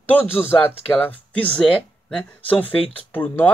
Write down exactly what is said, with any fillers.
todos os atos que ela fizer, né, são feitos por nós.